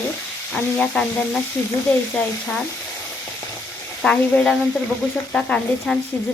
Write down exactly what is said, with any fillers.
आणि या कांद्यांना शिजू द्यायचं आहे छान. काही वेळानंतर बघू शकता कांदे छान शिजले.